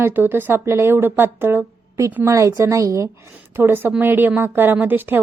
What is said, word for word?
मळतो तसं आपल्याला एवढं पातळ पीठ मळायचं नाहीये, थोडंसं मीडियम आकारामध्येच ठेव